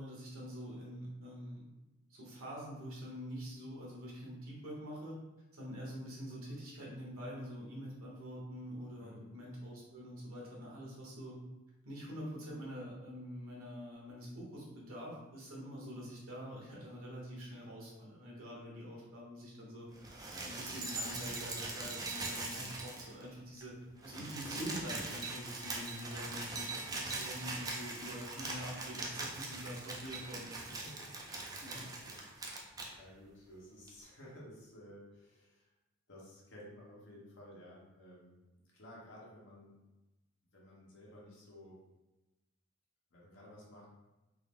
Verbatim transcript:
dass ich dann so in, ähm, so Phasen, wo ich dann nicht so also, wo ich kein Deep Work mache, sondern eher so 'n bisschen so Tätigkeiten nebenbei, wie so E-Mails beantworten oder Mhm. Dokumente ausfüllen und so weiter, ne? Alles, was so nicht hundert Prozent meiner ähm, meiner meines Fokus bedarf, ist dann immer so, dass ich da halt dann relativ schnell rausfalle, ne? Grade wenn die Aufgaben sich dann so 'n bisschen langweiliger gestalten und dann kommt auch so einfach diese diese Intuition Ja gut, das ist das, äh das kennt man auf jeden Fall, ja. Ähm, klar, grade wenn man wenn man selber nicht so wenn man grade was macht